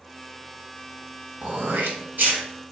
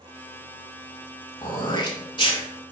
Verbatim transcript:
(no speech)